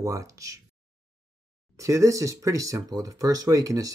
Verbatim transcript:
watch. So this is pretty simple. The first way you can